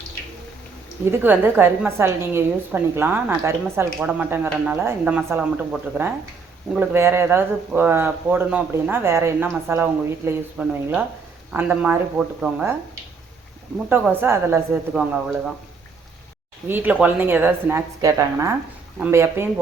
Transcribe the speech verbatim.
இதுக்கு வந்து கறி மசாலா நீங்கள் யூஸ் பண்ணிக்கலாம். நான் கறி மசாலா போட மாட்டேங்கிறதுனால இந்த மசாலா மட்டும் போட்டிருக்கிறேன். உங்களுக்கு வேறு ஏதாவது போடணும் அப்படின்னா வேறு என்ன மசாலா உங்கள் வீட்டில் யூஸ் பண்ணுவீங்களோ அந்த மாதிரி போட்டுக்கோங்க. முட்டைக்கோஸை அதில் சேர்த்துக்கோங்க, அவ்வளோதான். வீட்டில் குழந்தைங்க ஏதாவது ஸ்நாக்ஸ் கேட்டாங்கன்னா நம்ம எப்பயும்